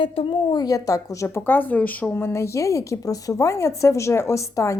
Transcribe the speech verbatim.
Тому я так вже показую, що у мене є, які просування. Це вже останні